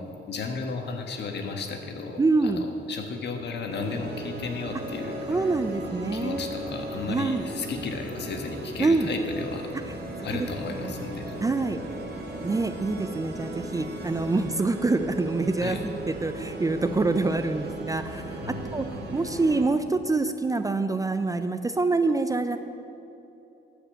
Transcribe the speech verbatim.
ジャンルのお話は出ましたけど、うん、あの職業柄何でも聞いてみようっていう気持ちとか、あんまり好き嫌いをせずに聞けるタイプではあると思いますので、はい、はいね、いいですね。じゃあぜひあのもうすごくあのメジャーすぎてというところではあるんですが、あともしもう一つ好きなバンドが今ありまして、そんなにメジャーじゃ